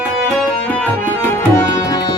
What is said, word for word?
(no speech)